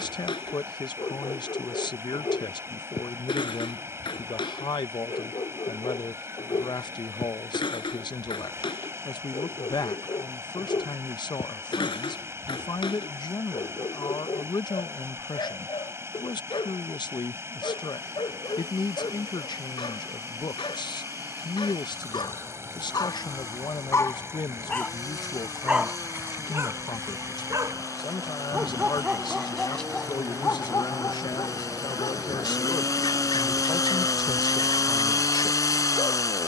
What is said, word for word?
Temp put his ponies to a severe test before admitting them to the high vaulted and rather drafty halls of his intellect. As we look back on the first time we saw our friends, we find that generally our original impression was curiously astray. It needs interchange of books, meals together, discussion of one another's whims with mutual friends to gain a proper perspective. Sometimes in hard places you have to throw your nooses around the shadows and tell them to swerve, and the ultimate test of